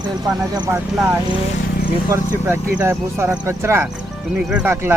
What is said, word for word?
पाण्याच्या बाटला आहे, वेफरची पॅकेट आहे, बहुत सारा कचरा तुम्ही इकडे टाकला.